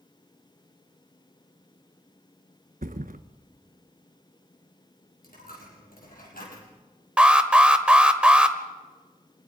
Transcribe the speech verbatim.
(no speech)